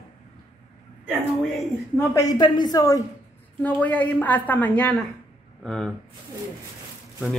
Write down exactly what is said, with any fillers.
Ya no voy a ir. No pedí permiso hoy. No voy a ir hasta mañana. Ah. Sí.